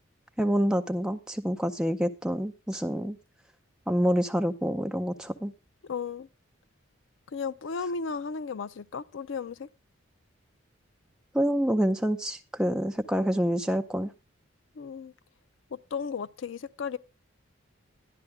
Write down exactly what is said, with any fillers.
해본다든가 지금까지 얘기했던 무슨 앞머리 자르고 뭐 이런 것처럼. 어, 그냥 뿌염이나 하는 게 맞을까? 뿌리염색? 소형도 괜찮지. 그 색깔 계속 유지할 거면. 음, 어떤 거 같아? 이 색깔이